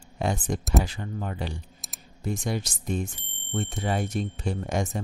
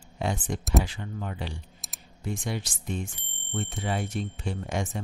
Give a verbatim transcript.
as a fashion model. Besides this, with rising fame as a